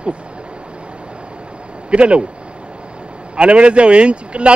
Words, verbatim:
ግደለው አለበለዚያ ወይን ጭንቅላ